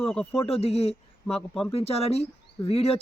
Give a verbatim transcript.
ఒక ఫోటో దిగి మాకు పంపించాలని వీడియో